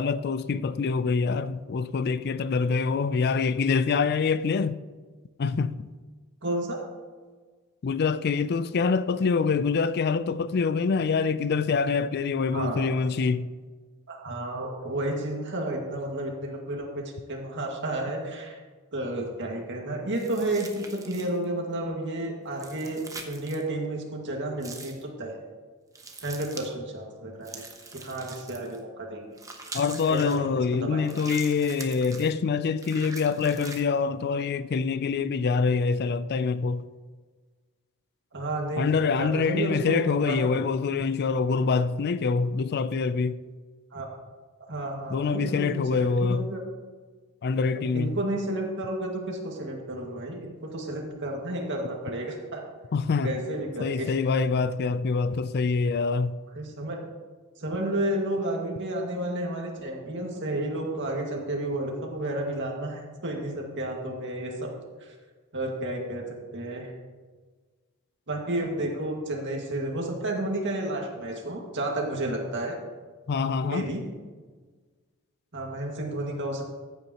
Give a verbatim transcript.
हालत तो उसकी पतली हो गई यार। उसको देख के तो डर गए हो यार, ये किधर से आया ये प्लेयर। कौन सा? गुजरात के, ये तो उसकी हालत पतली हो गई, गुजरात की हालत तो पतली हो गई ना यार, ये किधर से आ गया प्लेयर ये वैभव हाँ सूर्यवंशी। हाँ, वही चीज था, इतना मतलब इतने लंबे लंबे छक्के मार रहा है, तो क्या ही कहना। ये तो है, एक चीज तो क्लियर हो गई, मतलब अब ये आगे इंडिया टीम में इसको जगह मिलती तो तय हंड्रेड परसेंट चांस लग रहा है कि हाँ इससे आगे मौका देंगे। और तो और और और इसको इसने तो दबाएंगे। ये टेस्ट मैचेस के लिए भी अप्लाई कर दिया, और तो और ये खेलने के लिए भी जा रहे हैं ऐसा लगता है मेरे को। हाँ नहीं, अंडर अंडर मतलब नहीं एटीन में उसको, सिलेक्ट हो गई है हाँ वैभव सूर्यवंशी और वो गुरबाज नहीं क्या, वो दूसरा प्लेयर भी, हाँ हाँ हाँ, दोनों भी नहीं सिलेक्ट हो गए सिलेक्ट वो नहीं होगा। अंडर एटीन में। इनको नहीं सिलेक्ट करोगे तो किसको सिलेक्ट करोगे भाई, इनको तो सिलेक्ट करना ही करना पड़ेगा कैसे भी सही करके। सही भाई, बात की आपकी बात तो सही है यार। भाई समझ समझ लो, ये लोग आगे के आने वाले हमारे चैंपियंस है, ये लोग तो आगे चल के भी वर्ल्ड कप वगैरह भी लाना है तो इन्हीं सबके हाथों में है ये सब। और क्या ही कह सकते हैं। बाकी अब देखो, चेन्नई से हो सकता है धोनी का ये लास्ट मैच हो, जहां तक मुझे लगता है। हाँ हाँ हाँ। मे बी हाँ, महेंद्र सिंह धोनी का हो सकता